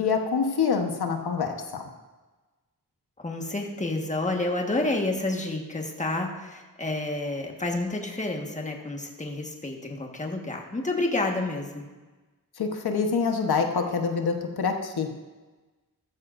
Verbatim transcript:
e a confiança na conversa. Com certeza. Olha, eu adorei essas dicas, tá? Eh, faz muita diferença, né, quando se tem respeito em qualquer lugar. Muito obrigada mesmo. Fico feliz em ajudar e qualquer dúvida eu tô por aqui.